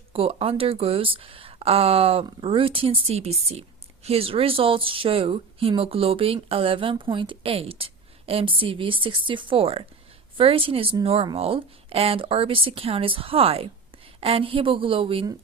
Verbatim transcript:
undergoes uh, routine C B C. His results show hemoglobin eleven point eight, M C V sixty-four, ferritin is normal, and R B C count is high, and hemoglobin